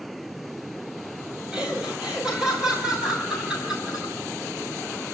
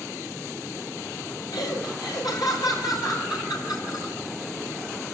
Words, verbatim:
(no speech)